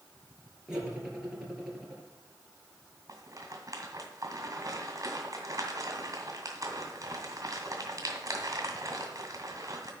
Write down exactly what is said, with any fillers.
(no speech)